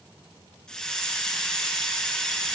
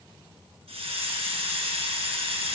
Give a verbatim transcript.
(no speech)